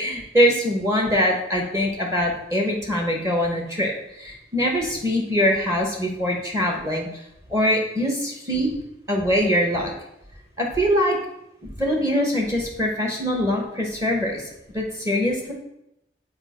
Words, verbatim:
There's one that I think about every time I go on a trip. Never sweep your house before traveling, or you sweep away your luck. I feel like Filipinos are just professional luck preservers, but seriously,